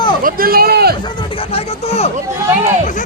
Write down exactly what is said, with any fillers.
వర్ధిల్లాలి.